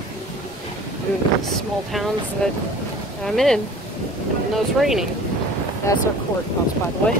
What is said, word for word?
in small towns that I'm in, and when it's raining. That's our courthouse, by the way.